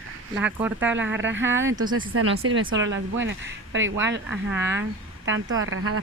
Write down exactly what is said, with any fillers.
las ha cortado, las ha rajado, entonces esas no sirven, solo las buenas. Pero igual, ajá, tanto arrajadas